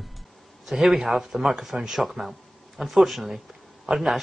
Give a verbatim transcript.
So here we have the microphone shock mount. Unfortunately, I didn't actually